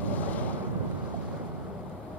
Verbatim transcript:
(no speech)